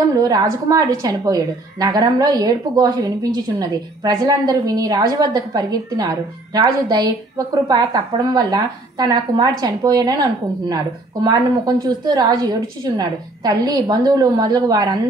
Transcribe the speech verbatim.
రాజకుమారుడు చనిపోయాడు. నగరంలో ఏడుపు ఘోష వినిపించుచున్నది. ప్రజలందరూ విని రాజు వద్దకు పరిగెత్తినారు. రాజు దైవకృప తప్పడం వల్ల తన కుమారుడు చనిపోయాడని అనుకుంటున్నాడు. కుమారుని ముఖం చూస్తూ రాజు ఏడ్చుచున్నాడు. తల్లి, బంధువులు మొదలగు వారందరూ